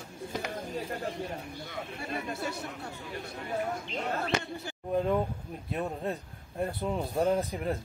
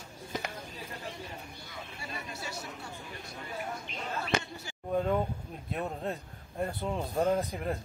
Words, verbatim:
والو نديو الغيز انا خصو نصدر انا سي بلاد